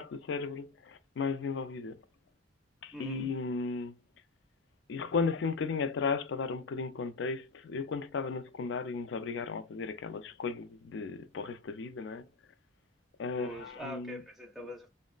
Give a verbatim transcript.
do cérebro mais desenvolvida. Uhum. E, e recuando assim um bocadinho atrás, para dar um bocadinho de contexto, eu quando estava no secundário e nos obrigaram a fazer aquela escolha de, para o resto da vida, não é? Uh, ah, ok, pensei que estavas